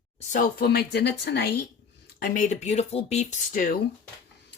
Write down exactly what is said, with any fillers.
So for my dinner tonight, I made a beautiful beef stew.